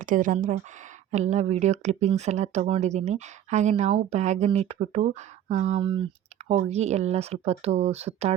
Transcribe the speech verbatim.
ಮಾಡ್ತಿದ್ರು ಅಂದ್ರೆ ಎಲ್ಲ ವೀಡಿಯೋ ಕ್ಲಿಪ್ಪಿಂಗ್ಸ್ ಎಲ್ಲ ತೊಗೊಂಡಿದ್ದೀನಿ. ಹಾಗೆ ನಾವು ಬ್ಯಾಗನ್ನು ಇಟ್ಬಿಟ್ಟು ಹೋಗಿ ಎಲ್ಲ ಸ್ವಲ್ಪ ಹೊತ್ತು ಸುತ್ತಾಡಿ